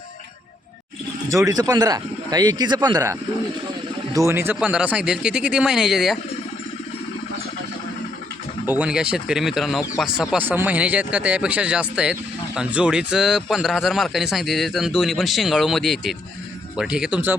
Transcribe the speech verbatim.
जोडीचं पंधरा का एकीचं पंधरा? दोन्हीचं पंधरा सांगितले. किती किती महिन्याच्या द्या बघून घ्या शेतकरी मित्रांनो. पाच सहा पाच सहा महिन्याच्या आहेत का त्यापेक्षा जास्त आहेत. पण जोडीचं पंधरा हजार मालकाने सांगितले आणि दोन्ही पण शेंगाळूमध्ये येतात. बरं ठीक आहे, तुमचा